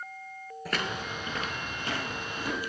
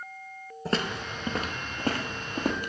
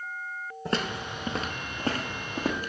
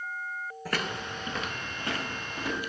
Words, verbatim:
(no speech)